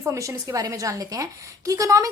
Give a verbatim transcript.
information इसके बारे में जान लेते हैं कि इकोनॉमिक